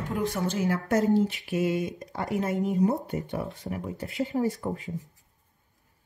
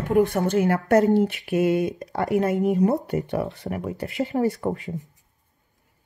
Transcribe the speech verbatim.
Půjdou samozřejmě na perníčky a i na jiné hmoty, to se nebojte, všechno vyzkouším.